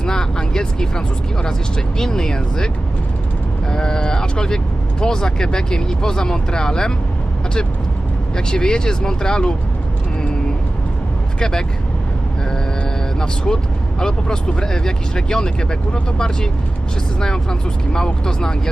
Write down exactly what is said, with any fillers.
Zna angielski i francuski oraz jeszcze inny język, e, aczkolwiek poza Quebeciem i poza Montrealem, znaczy jak się wyjedzie z Montrealu mm, w Quebec e, na wschód, albo po prostu w, w jakieś regiony Quebecu, no to bardziej wszyscy znają francuski, mało kto zna angielski.